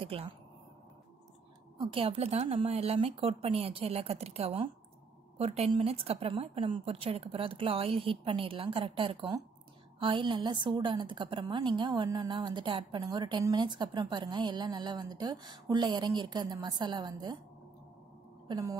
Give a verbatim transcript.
எடுத்துக்கலாம். ஓகே, அவ்வளோதான். நம்ம எல்லாமே கோட் பண்ணியாச்சு எல்லா கத்திரிக்காவும். ஒரு டென் மினிட்ஸ்க்கு அப்புறமா இப்போ நம்ம பொரிச்சு எடுக்க போகிறோம். அதுக்குள்ளே ஆயில் ஹீட் பண்ணிடலாம், கரெக்டாக இருக்கும். ஆயில் நல்லா சூடானதுக்கப்புறமா நீங்கள் ஒன்று ஒன்றா வந்துட்டு ஆட் பண்ணுங்கள். ஒரு டென் மினிட்ஸ்க்கு அப்புறம் பாருங்கள் எல்லாம் நல்லா வந்துட்டு உள்ளே இறங்கியிருக்கு அந்த மசாலா வந்து. இப்போ நம்ம